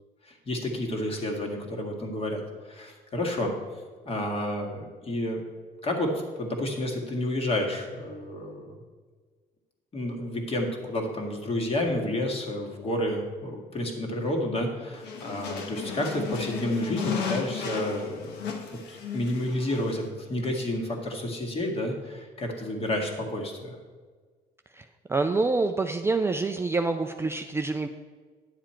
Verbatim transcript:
Есть такие тоже исследования, которые об этом говорят. Хорошо. А, и как вот, допустим, если ты не уезжаешь, э, н в уикенд куда-то там с друзьями, в лес, э, в горы, э, в принципе, на природу, да, а, то есть как ты в повседневной жизни пытаешься, э, вот минимализировать этот негативный фактор соцсетей, да? Как ты выбираешь спокойствие? А, ну, в повседневной жизни я могу включить режим не